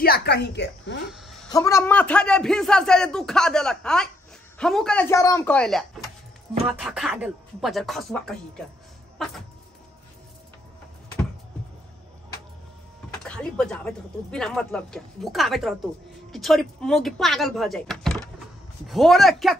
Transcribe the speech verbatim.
क्या कहीं के हमरा माथा जे भिनसर से दुखा देलक आय हमहू कहे छी आराम करे ले माथा खा गेल बजर खसवा कहीं के खाली बजावत रहतो बिना मतलब के भुकावत रहतो कि छोरी मोगी पागल भ जाए भोरे के